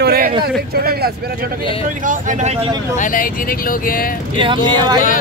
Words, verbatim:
छोटा ग्लास, मेरा छोटा ग्लास, अनहाइजीनिक लोग हैं ये हम।